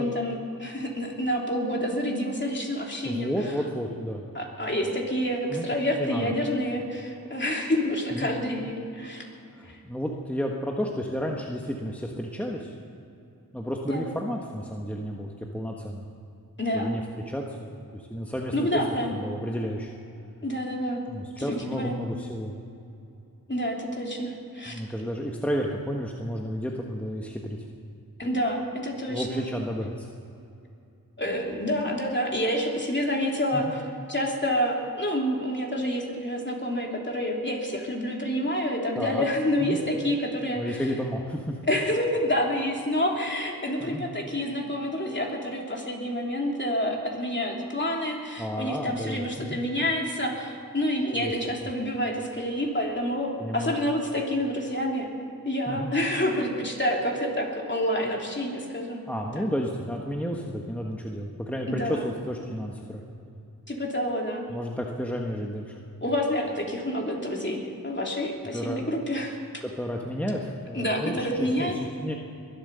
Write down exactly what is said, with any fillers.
там на полгода зарядился, решил общением. Вот, вот, вот, да. А, а есть такие экстраверты, ядерные, нужно каждый день. Ну вот я про то, что если раньше действительно все встречались, но просто других да. форматов на самом деле не было таких полноценных. Да. Не встречаться, то есть именно совместное ну, да, да. было определяющее. Да, да, да. Сейчас много-много всего. Да, это точно. Мне кажется, даже экстраверты поняли, что можно где-то надо исхитрить. Да, это точно. В общий чат добавиться. Э, да, да, да. И я еще по себе заметила, часто, ну, у меня тоже есть, например, знакомые, которые, я их всех люблю и принимаю и так а, далее, но есть такие, которые... Ну, есть какие-то но. Да, но есть но. Например, такие знакомые друзья, которые в последний момент отменяют планы, у них там все время что-то меняется, ну и меня это часто выбивает из колеи, поэтому, особенно вот с такими друзьями, я предпочитаю как-то так онлайн общение, скажем. А, ну да, действительно, отменился, так не надо ничего делать. По крайней мере, причесываться точно не надо теперь. Типа того, да. Можно так в пижаме жить дальше. У вас, наверное, таких много друзей в вашей пассивной группе. Которые отменяют? Да, которые отменяют. Нет.